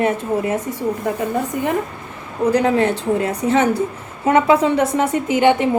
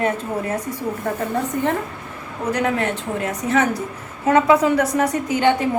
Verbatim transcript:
Match ਹੋ ਰਿਹਾ ਸੀ, suit ਦਾ colour ਸੀਗਾ ਨਾ ਉਹਦੇ ਨਾਲ ਮੈਚ ਹੋ ਰਿਹਾ ਸੀ। ਹਾਂਜੀ ਹੁਣ ਆਪਾਂ ਤੁਹਾਨੂੰ ਦੱਸਣਾ ਸੀ ਤੀਰਾ ਤੇ